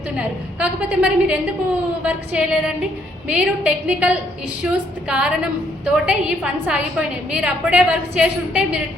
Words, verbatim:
కాకపోతే మరి మీరు ఎందుకు వర్క్ చేయలేదండి? మీరు టెక్నికల్ ఇష్యూస్ కారణం తోటే ఈ ఫండ్స్ ఆగిపోయినాయి. మీరు అప్పుడే వర్క్ చేసి ఉంటే మీరు